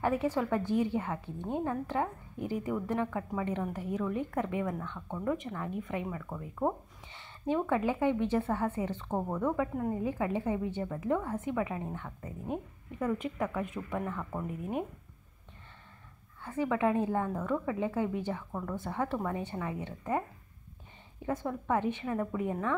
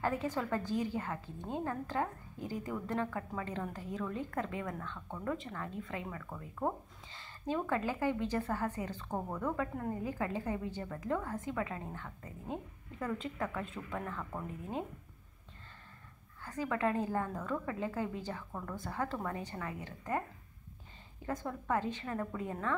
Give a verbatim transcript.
ಅದಕ್ಕೆ ಸ್ವಲ್ಪ ಜೀರಿಗೆ ಹಾಕಿದ್ದೀನಿ. ನಂತರ ಈ ರೀತಿ ಉದ್ದನ ಕಟ್ ಮಾಡಿರೋಂಥ ಈರುಳ್ಳಿ ಕರಿಬೇವನ್ನು ಹಾಕ್ಕೊಂಡು ಚೆನ್ನಾಗಿ ಫ್ರೈ ಮಾಡ್ಕೋಬೇಕು. ನೀವು ಕಡಲೆಕಾಯಿ ಬೀಜ ಸಹ ಸೇರಿಸ್ಕೋಬೋದು, ಬಟ್ ನಾನಿಲ್ಲಿ ಕಡಲೆಕಾಯಿ ಬೀಜ ಬದಲು ಹಸಿ ಬಟಾಣಿನ ಹಾಕ್ತಾಯಿದ್ದೀನಿ. ಈಗ ರುಚಿಗೆ ತಕ್ಕಷ್ಟು ಉಪ್ಪನ್ನು ಹಾಕ್ಕೊಂಡಿದ್ದೀನಿ. ಹಸಿ ಬಟಾಣಿ ಇಲ್ಲ ಅಂದವರು ಕಡಲೆಕಾಯಿ ಬೀಜ ಹಾಕ್ಕೊಂಡ್ರೂ ಸಹ ತುಂಬಾ ಚೆನ್ನಾಗಿರುತ್ತೆ. ಈಗ ಸ್ವಲ್ಪ ಅರಿಶಿಣದ ಪುಡಿಯನ್ನು